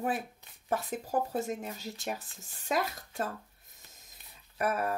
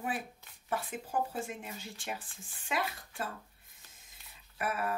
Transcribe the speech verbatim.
Oui, par ses propres énergies tierces, certes. Euh,